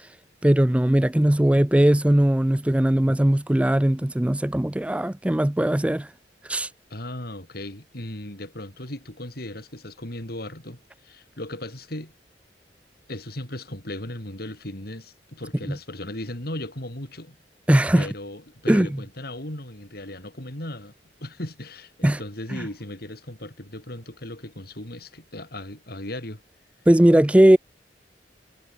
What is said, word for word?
Pero no, mira que no sube de peso, no, no estoy ganando masa muscular, entonces no sé cómo que, ah, ¿qué más puedo hacer? Ah, ok. Mm, de pronto, si tú consideras que estás comiendo harto, lo que pasa es que eso siempre es complejo en el mundo del fitness porque las personas dicen, no, yo como mucho, pero, pero le cuentan a uno y en realidad no comen nada. Entonces, si, si me quieres compartir de pronto qué es lo que consumes que- a, a- a diario. Pues mira que